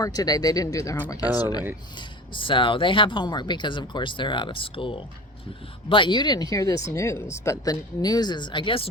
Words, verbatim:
homework today. They didn't do their homework yesterday. Oh, right. So they have homework because, of course, they're out of school. Mm-hmm. But you didn't hear this news. But the news is, I guess,